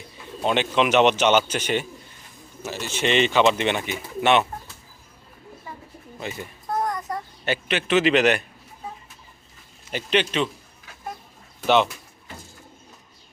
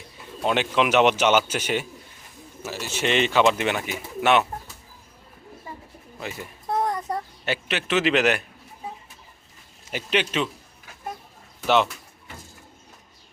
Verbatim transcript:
অনেকক্ষণ যাবৎ জ্বালাচ্ছে সে, সেই খাবার দিবে নাকি? নাও হয়েছে, একটু একটু দিবে, দে একটু একটু দাও।